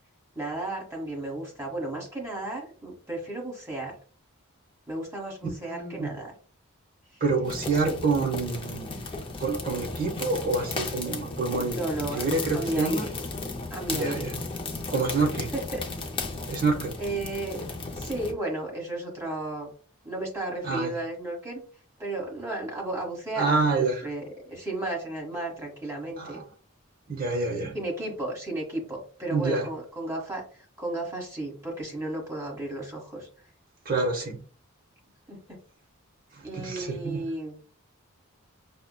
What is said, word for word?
Nadar también me gusta. Bueno, más que nadar, prefiero bucear. Me gusta más bucear que Mm, nadar. Pero bucear con, con, con equipo o así como a pulmón No, no, libre creo a que se mi llama. aire. A mi Ya, aire. ya. Como snorkel. Snorkel. Eh, sí, bueno, eso es otro. No me estaba Ah, refiriendo al snorkel, pero no, a, a bucear, ah, ya. pues eh, sin más, en el mar, tranquilamente. Ya, ya, ya. Sin equipo, sin equipo. Pero bueno, Ya, con, con gafas, con gafas sí, porque si no, no puedo abrir los ojos. claro, sí. Sí. Y